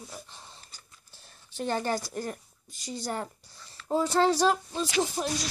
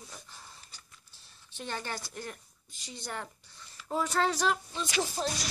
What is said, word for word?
So yeah, guys, she's uh, well, her time's up. Let's go find her.